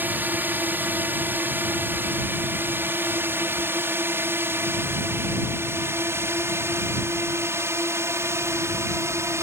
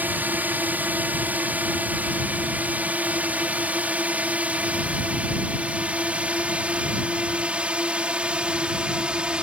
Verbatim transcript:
(no speech)